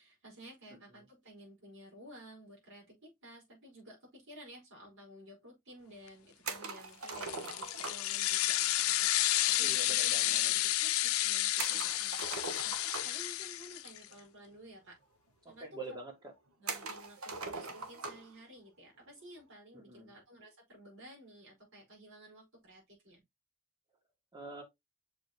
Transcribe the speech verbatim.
Rasanya kayak Kakak Mhm. tuh pengen punya ruang buat kreativitas, tapi juga kepikiran ya soal tanggung jawab rutin dan itu tadi ya, mungkin dari segi keuangan juga gitu, karena satu Iya, bener juga pengen banget. berkreatif dan satu juga pengen kreativitas. Tapi mungkin aku mau tanya pelan-pelan dulu ya, Kak. Kakak Oke, tuh boleh banget, Kak. kalau lagi ngelakuin tugas rutin sehari-hari gitu ya, apa sih yang paling bikin Mhm. Kakak tuh ngerasa terbebani atau kayak kehilangan waktu kreatifnya? Eee